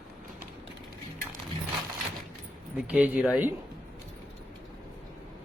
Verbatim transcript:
ఇది కేజీ రాయి.